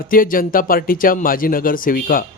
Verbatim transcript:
भारतीय जनता पार्टीच्या माजी नगरसेविका